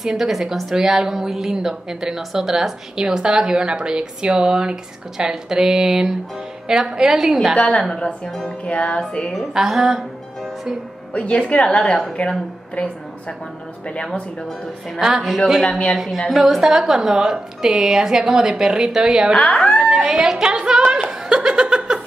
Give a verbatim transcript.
Siento que se construía algo muy lindo entre nosotras y me gustaba que hubiera una proyección y que se escuchara el tren. Era, era linda. Y toda la narración que haces. Ajá, sí. Y es que era larga porque eran tres, ¿no? O sea, cuando nos peleamos y luego tu escena ah, y luego y la mía al final. Me gustaba que... cuando te hacía como de perrito y ahorita ¡ah! Se te veía el calzón.